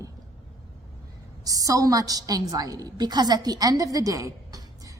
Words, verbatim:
so much anxiety, because at the end of the day,